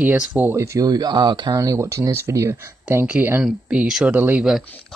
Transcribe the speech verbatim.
P S four if you are currently watching this video. Thank you, and be sure to leave a